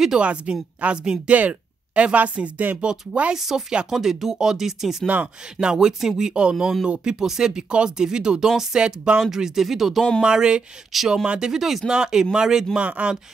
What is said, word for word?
Davido has been has been there ever since then, but why Sophia can't they do all these things now? Now waiting we all no know. People say because Davido don't set boundaries, Davido don't marry Chioma. Davido is now a married man, and